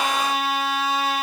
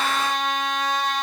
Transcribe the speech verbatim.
(no speech)